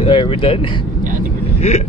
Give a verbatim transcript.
Alright, we're done? Yeah, I think we're done.